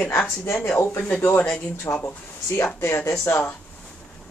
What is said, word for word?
An accident, they opened the door and I get in trouble. See up there, there's a